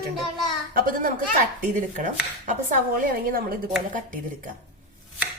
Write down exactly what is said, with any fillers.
അപ്പൊ ഇത് നമുക്ക് കട്ട് ചെയ്തെടുക്കണം. അപ്പൊ സവോളയാണെങ്കിൽ നമ്മൾ ഇതുപോലെ കട്ട് ചെയ്തെടുക്കാം.